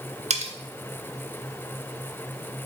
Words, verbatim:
(no speech)